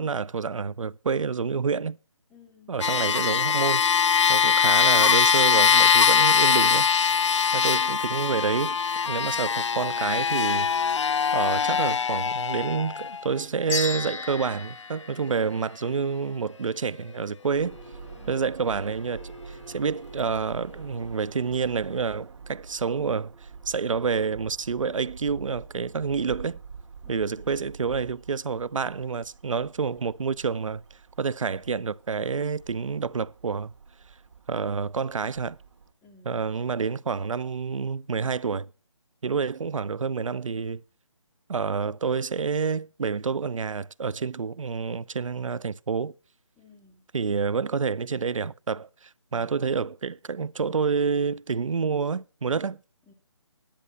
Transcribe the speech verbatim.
Nà thuộc dạng là v quê nó giống như huyện ấy, Ừm. ở trong này sẽ giống Hóc Môn, nó cũng khá là đơn sơ và mọi thứ vẫn yên bình ấy. Nên tôi cũng tính về đấy, nếu mà sợ có con cái thì, ờ, chắc là khoảng đến c tôi sẽ dạy cơ bản các nói chung bề mặt giống như một đứa trẻ ở dưới quê ấy. Tôi dạy cơ bản này như là ch sẽ biết, ờ, ừm, về thiên nhiên này, cũng như là cách sống và dạy nó về một xíu về A Q, cũng là cái các nghị lực ấy. Vì ở dưới quê sẽ thiếu này thiếu kia so với các bạn, nhưng mà s nói chung là một môi trường mà có thể khải thiện được cái tính độc lập của, ờ, con cái chẳng hạn. Ừm. Ờ, nhưng mà đến khoảng năm mười hai tuổi, thì lúc đấy cũng khoảng được hơn mười năm thì, ờ, tôi sẽ bởi vì tôi vẫn còn nhà ở ở trên thủ ừm, trên, a, thành phố, Ừm. thì, ờ, vẫn có thể lên trên đấy để học tập. Mà tôi thấy ở cái cách chỗ tôi tính mua ấy, mua đất á Ừm.